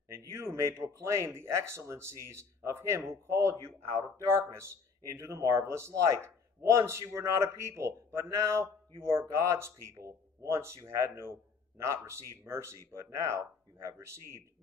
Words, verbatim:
and you may proclaim the excellencies of him who called you out of darkness into the marvelous light. Once you were not a people, but now you are God's people. Once you had no not received mercy, but now you have received